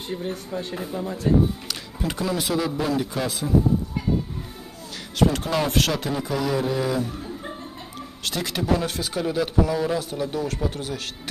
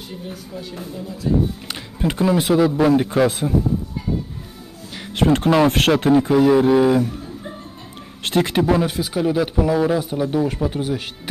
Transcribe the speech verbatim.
Și vrei să faci reclamație? Pentru că nu mi s-a dat bani de casă. Și pentru că n-am afișat nicăieri. Știi câte bonuri fiscale au dat până la ora asta, la douăzeci patruzeci?